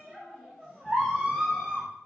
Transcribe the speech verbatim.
(no speech)